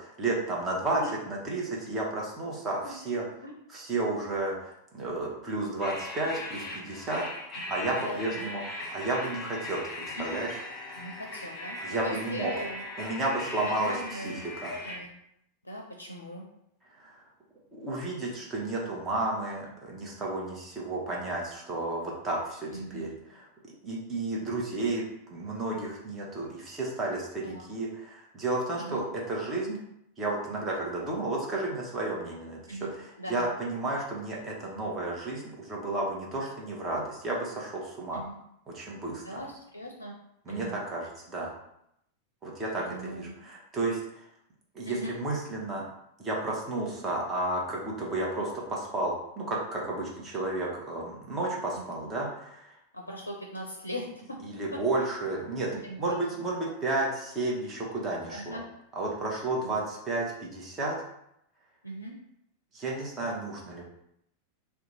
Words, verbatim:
лет там на двадцать, на тридцать, я проснулся, а все, все уже э, плюс двадцать пять, плюс пятьдесят, а я по-прежнему, а я бы не хотел, ты представляешь? Я бы не мог. У меня бы сломалась психика. Да, почему? Увидеть, что нету мамы, ни с того ни с сего, понять, что вот так все теперь. И, и друзей многих нету, и все стали старики. Дело в том, что эта жизнь, я вот иногда, когда думал, вот скажи мне свое мнение на этот счет, да. Я понимаю, что мне эта новая жизнь уже была бы не то, что не в радость, я бы сошел с ума очень быстро. Да, серьезно? Мне так кажется, да. Вот я так это вижу. То есть, если мысленно я проснулся, а как будто бы я просто поспал, ну, как, как обычный человек, ночь поспал, да? А прошло пятнадцать лет. Или больше. Нет, может быть, может быть пять, семь, еще куда ни шло. А вот прошло двадцать пять, пятьдесят, угу. Я не знаю, нужно ли.